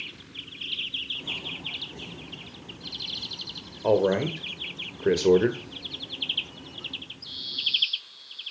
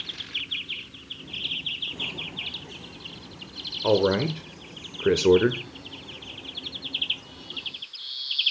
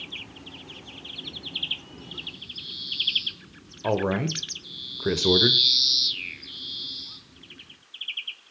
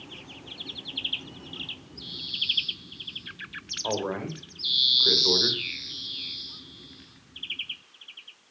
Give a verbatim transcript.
All right, Chris ordered.